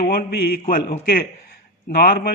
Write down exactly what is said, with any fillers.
won't be equal. Okay, normal